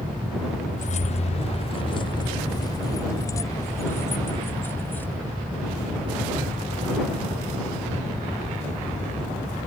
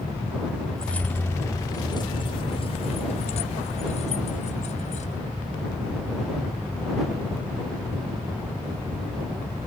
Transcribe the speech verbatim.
(no speech)